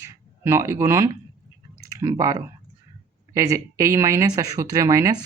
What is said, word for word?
নয় গুণন বারো, এই যে এই মাইনাস আর সূত্রে মাইনাস